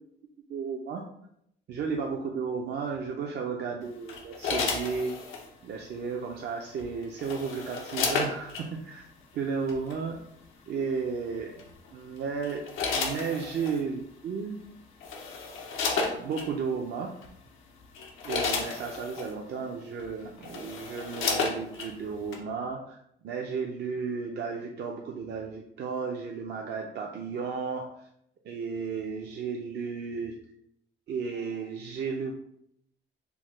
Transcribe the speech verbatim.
de romans. Je lis pas beaucoup de romans. Je préfère regarder des séries, des séries comme ça. C'est c'est beaucoup plus captivant que les romans. Et, mais mais j'ai lu beaucoup de romans. Et, mais ça, ça fait longtemps. Je, je lis beaucoup de romans. Mais j'ai lu Gary Victor, beaucoup de Gary Victor. J'ai lu Margaret Papillon. Et j'ai lu et j'ai lu